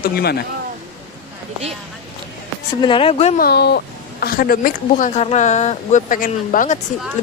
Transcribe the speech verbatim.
Itu gimana? Jadi sebenarnya gue mau akademik bukan karena gue pengen banget sih.